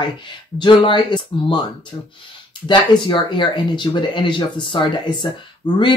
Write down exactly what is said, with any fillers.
July is month. That is your air energy with the energy of the star that is really